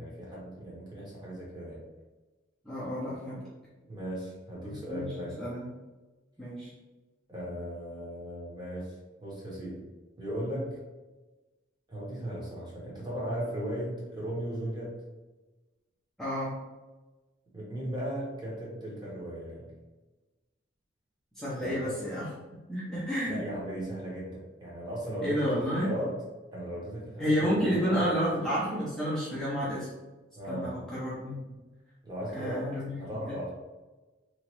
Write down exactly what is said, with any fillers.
في حد يعني ممكن يحصل حاجة زي كده يعني. اه اه لا فهمتك. ماشي، هديك سؤال ماشي طيب. اسألني. ماشي. آه ماشي، بص يا سيدي، بيقول لك، هو دي سهلة الصراحة شوية. انت طبعا عارف رواية روميو وجولييت. اه م- مين بقى كاتب تلك الرواية يعني؟ سهلة ايه بس يا عم؟ لا يا عم دي سهلة جدا يعني. انا اصلا لو ايه ده اديتك والله. الاختيارات، انا لو اديتك هي الاختيارات ممكن يكون انا اللي هبقى عارفه، بس انا مش مجمع الاسم. استنى اه افكر برضه. لو عايز آه اختيارات رواية. هتعرف بعدها.